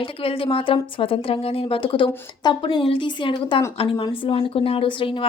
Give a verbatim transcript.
బయటకు వెళ్తే మాత్రం స్వతంత్రంగా నేను బతుకుతూ తప్పుని నిలదీసి అడుగుతాను అని మనసులో అనుకున్నాడు శ్రీనివాస్.